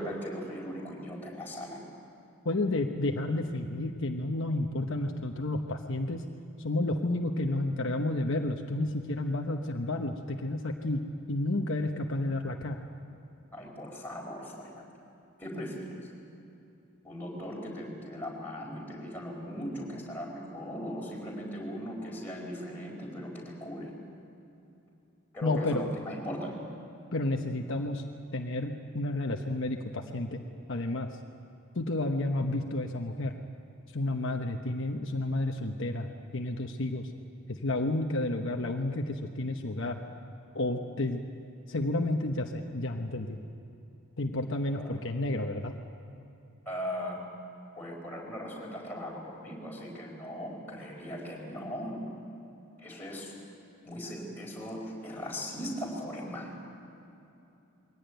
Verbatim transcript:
que no soy el único idiota en la sala. ¿Puedes de- dejar de fingir que no nos importan nosotros los pacientes? Somos los únicos que nos encargamos de verlos. Tú ni siquiera vas a observarlos. Te quedas aquí y nunca eres capaz de dar la cara. Ay, por favor, Freeman. ¿Qué prefieres? ¿Un doctor que te dé la mano y te diga lo mucho que estará mejor? ¿O simplemente uno que sea indiferente pero que te cure? Creo No, que eso es lo que pero, más importa. pero necesitamos tener una relación médico-paciente. Además, tú todavía no has visto a esa mujer. Es una madre, tiene, es una madre soltera, tiene dos hijos, es la única del hogar, la única que sostiene su hogar. O te, seguramente ya sé, ya entendí. Te importa menos porque es negra, ¿verdad? Ah, pues por alguna razón estás trabajando conmigo, así que no, creería que no. Eso es muy, sen- eso es racista, Foreman.